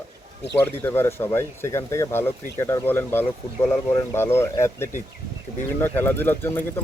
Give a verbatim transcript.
উপহার দিতে পারে সবাই। সেখান থেকে ভালো ক্রিকেটার বলেন, ভালো ফুটবলার বলেন, ভালো অ্যাথলেটিক, বিভিন্ন খেলাধুলার জন্য কিন্তু